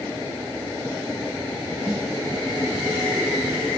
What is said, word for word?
(no speech)